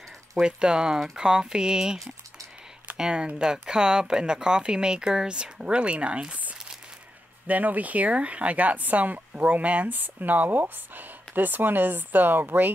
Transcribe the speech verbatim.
with the coffee and the cup and the coffee makers. Really nice. Then over here, I got some romance novels. This one is the Ray